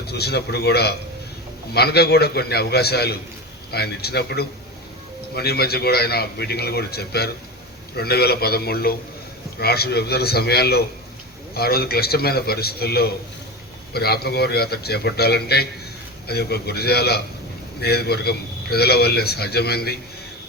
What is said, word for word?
చూసినప్పుడు కూడా మనకు కూడా కొన్ని అవకాశాలు ఆయన ఇచ్చినప్పుడు మన మధ్య కూడా ఆయన మీటింగ్లు కూడా చెప్పారు. రెండు వేల పదమూడులో రాష్ట్ర విభజన సమయంలో ఆ రోజు క్లిష్టమైన పరిస్థితుల్లో మరి ఆత్మగౌరవ యాత్ర చేపట్టాలంటే అది ఒక గురజాల నియోజకవర్గం ప్రజల వల్లే సాధ్యమైంది.